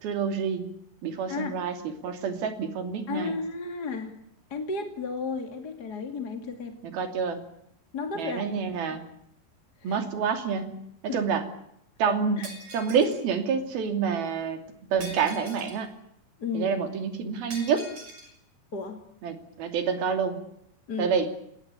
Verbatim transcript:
trilogy Before À, Sunrise, Before Sunset, Before Midnight. à, em biết rồi, em biết cái đấy nhưng mà em chưa xem. Mày coi chưa? Nó rất Mẹ nói là nghe nè, must watch nha. Nói chung là trong trong list những cái phim mà tình cảm lãng mạn á, thì đây là ừ. một trong những phim hay nhất Ủa? mà, mà chị từng coi luôn. Tại Ừ. vì